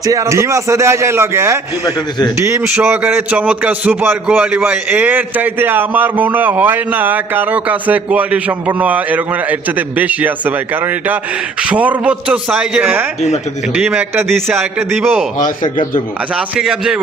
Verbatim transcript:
ডিম আছে দেখা যায় লগে ডিম সহকারে চমৎকার সুপার কোয়ালিটি ভাই। এর চাইতে আমার মনে হয় না কারো কাছে কোয়ালিটি সম্পন্ন এরকম, এর চাইতে বেশি আছে ভাই, কারণ এটা সর্বোচ্চ সাইজে ডিম একটা দিছে, আরেকটা দিব। আচ্ছা আজকে গ্যাপ যাইব।